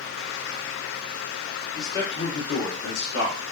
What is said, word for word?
He stepped through the door and stopped.